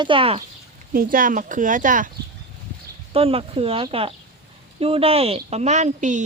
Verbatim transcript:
จ้านี่จ้ามะเขือจ้าต้นมะเขือก็อยู่ได้ประมาณปี